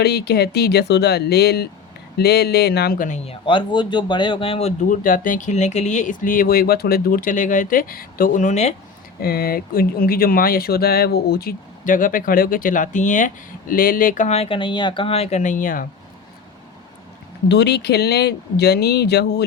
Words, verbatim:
बड़ी कहती जसोदा ले ले ले नाम कन्हैया। और वो जो बड़े हो गए हैं वो दूर जाते हैं खेलने के लिए, इसलिए वो एक बार थोड़े दूर चले गए थे तो उन्होंने उनकी जो माँ यशोदा है वो ऊंची जगह पे खड़े होकर चिल्लाती हैं, ले ले कहाँ है कन्हैया, कहाँ है कन्हैया। दूरी खेलने जनी जहू